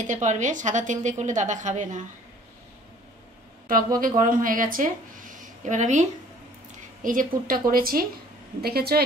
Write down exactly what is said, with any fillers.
খেতে পারবে, সাদা তেল দিয়ে করলে দাদা খাবে না। টকবকে গরম হয়ে গেছে। এবার আমি এই যে পুরটা করেছি দেখেছো,